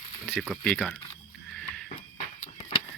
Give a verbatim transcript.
สิบกว่าปีก่อน